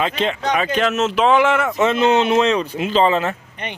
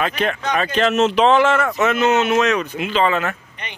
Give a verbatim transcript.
Aqui, aqui é no dólar ou é no, no euro? No dólar, né? É.